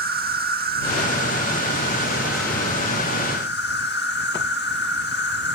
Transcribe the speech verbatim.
(no speech)